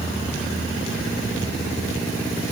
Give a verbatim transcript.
(no speech)